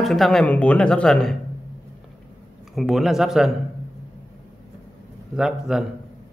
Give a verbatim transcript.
Chúng ta ngày mùng bốn là Giáp Dần này. Mùng bốn là Giáp Dần. Giáp Dần.